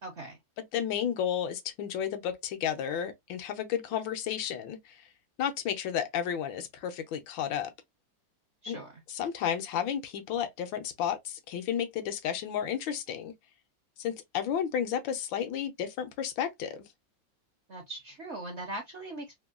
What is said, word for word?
Okay. But the main goal is to enjoy the book together and have a good conversation, not to make sure that everyone is perfectly caught up. And Sure. sometimes having people at different spots can even make the discussion more interesting, since everyone brings up a slightly different perspective. That's true. And that actually makes